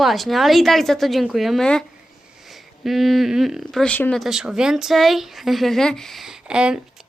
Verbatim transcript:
Właśnie, ale i tak za to dziękujemy. Mm, prosimy też o więcej.